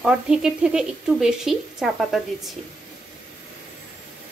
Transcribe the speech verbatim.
অর্ধেকের থেকে একটু বেশি চা পাতা দিচ্ছি।